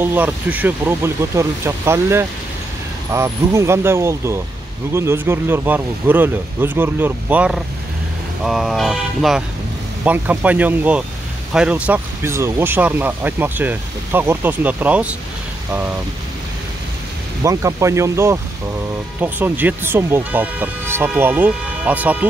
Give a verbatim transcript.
Доллар түшүп, рубль көтөрүлүп жаткан эле. Бүгүн кандай болду? Бүгүн өзгөрүүлөр барбы? Көрөлү. Өзгөрүүлөр бар. Мына банк компанияга кайрылсак, биз Ош шаарына айтмакчы так ортосунда турабыз. Банк компанияда токсон жети сом болуп калыптыр. Сатып алуу, а сатуу